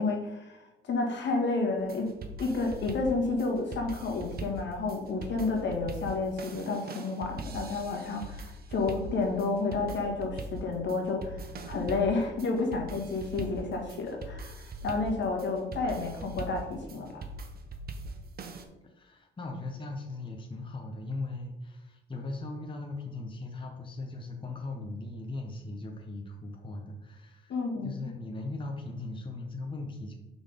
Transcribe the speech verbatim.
因为真的太累了，一一个一个星期就上课五天嘛，然后五天都得留校练习，就到挺晚的，大概晚上九点多回到家就十点多，就很累，就不想再继续练下去了。然后那时候我就再也没碰过大提琴了吧。那我觉得这样其实也挺好的，因为有的时候遇到那个瓶颈期，它不是就是光靠努力练习就可以突破的。嗯，就是你能遇到瓶颈，说明这个问题就